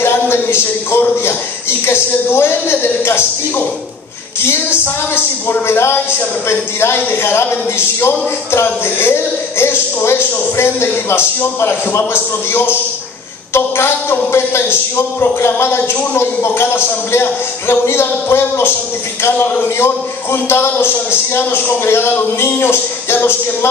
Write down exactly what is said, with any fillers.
grande misericordia y que se duele del castigo. ¿Quién sabe si volverá y se arrepentirá y dejará bendición tras de él? Esto es ofrenda y libación para Jehová vuestro Dios. Tocad trompeta en Sión, proclamad ayuno, invocad asamblea, reunid al pueblo, santificad la reunión, juntad a los ancianos, congregad a los niños y a los que más